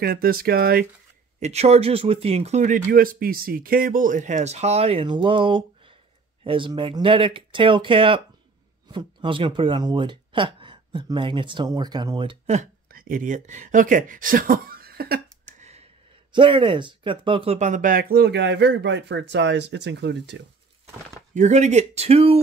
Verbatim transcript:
Looking at this guy, it charges with the included U S B C cable. It has high and low. It has a magnetic tail cap. I was going to put it on wood. Ha, magnets don't work on wood. Idiot. Okay, so... so there it is. Got the belt clip on the back. Little guy, very bright for its size. It's included too. You're going to get two